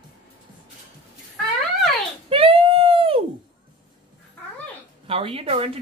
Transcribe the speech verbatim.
Hi. Hello. Hi. How are you doing today?